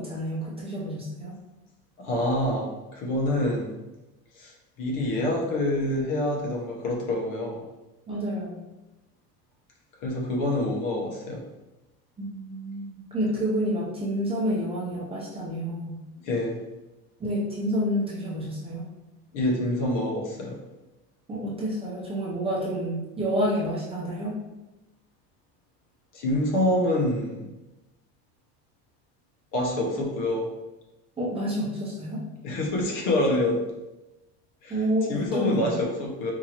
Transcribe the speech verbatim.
있잖아요. 그거 드셔보셨어요? 아, 그거는 미리 예약을 해야 되던가 그렇더라고요. 맞아요. 그래서 그거는 못 먹어봤어요. 음, 근데 그분이 막 딤섬의 여왕이라고 하시잖아요. 예, 네, 딤섬 드셔보셨어요? 예, 딤섬 먹어봤어요. 어, 어땠어요? 정말 뭐가 좀 여왕의 맛이 나나요? 딤섬은 맛이 없었고요. 어, 맛이 없었어요? 솔직히 말하면 오, 딤섬은 어떤, 맛이 없었고요.